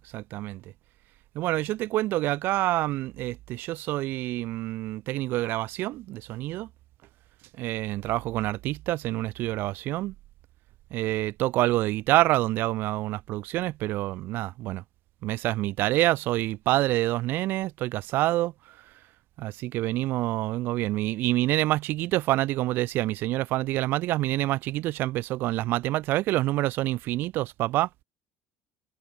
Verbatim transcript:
exactamente. Bueno, yo te cuento que acá este, yo soy um, técnico de grabación, de sonido. Eh, trabajo con artistas en un estudio de grabación. Eh, toco algo de guitarra, donde hago, me hago unas producciones, pero nada, bueno, esa es mi tarea. Soy padre de dos nenes, estoy casado, así que venimos, vengo bien. Mi, y mi nene más chiquito es fanático, como te decía, mi señora es fanática de las matemáticas. Mi nene más chiquito ya empezó con las matemáticas. ¿Sabés que los números son infinitos, papá?